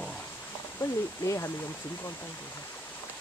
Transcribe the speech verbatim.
不過你你係咪用閃光燈嘅？